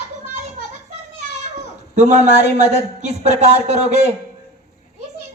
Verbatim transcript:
तुम्हारी मदद करने आया हूँ। तुम हमारी मदद किस प्रकार करोगे?